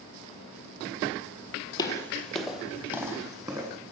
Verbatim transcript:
(no speech)